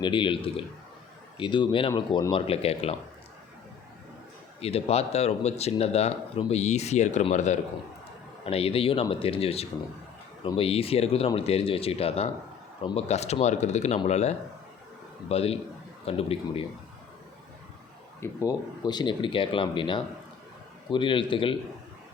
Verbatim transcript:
நெடில் எழுத்துக்கள் இதுவுமே நம்மளுக்கு ஒன் மார்க்கில் கேட்கலாம். இதை பார்த்தா ரொம்ப சின்னதாக ரொம்ப ஈஸியாக இருக்கிற மாதிரி தான் இருக்கும். ஆனால் இதையும் நம்ம தெரிஞ்சு வச்சுக்கணும். ரொம்ப ஈஸியாக இருக்கிறது நம்மளுக்கு தெரிஞ்சு வச்சுக்கிட்டா தான் ரொம்ப கஷ்டமாக இருக்கிறதுக்கு நம்மளால் பதில் கண்டுபிடிக்க முடியும். இப்போது கொஷின் எப்படி கேட்கலாம் அப்படின்னா, குறில் எழுத்துக்கள்